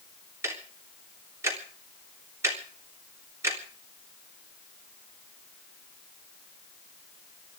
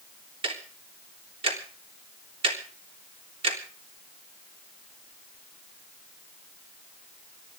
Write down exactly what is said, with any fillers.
(no speech)